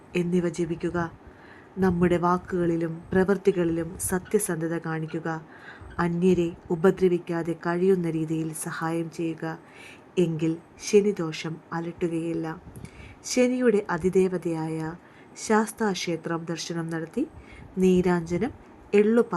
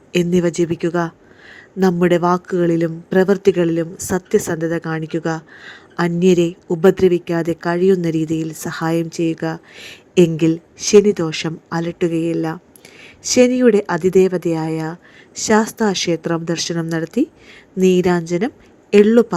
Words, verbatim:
എന്നിവ ജപിക്കുക. നമ്മുടെ വാക്കുകളിലും പ്രവൃത്തികളിലും സത്യസന്ധത കാണിക്കുക. അന്യരെ ഉപദ്രവിക്കാതെ കഴിയുന്ന രീതിയിൽ സഹായം ചെയ്യുക. എങ്കിൽ ശനിദോഷം അലട്ടുകയില്ല. ശനിയുടെ അതിദേവതയായ ശാസ്താക്ഷേത്രം ദർശനം നടത്തി നീരാഞ്ജനം, എള്ളുപാ